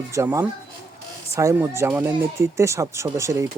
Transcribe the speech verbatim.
সাইমুজ্জামানের নেতৃত্বে সাত সদস্যের এই